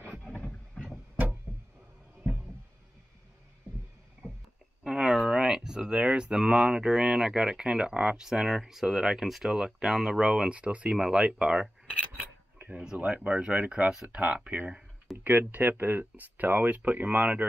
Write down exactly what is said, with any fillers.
Alright, so there's the monitor in. I got it kind of off center so that I can still look down the row and still see my light bar. Because the light bar is right across the top here. A good tip is to always put your monitor